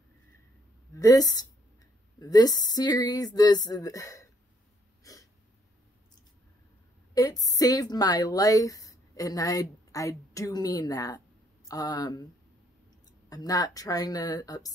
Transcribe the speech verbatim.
this, this series, this, it saved my life, and I, I do mean that. Um, I'm not trying to upset